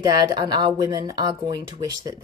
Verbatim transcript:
Dad and our women are going to wish that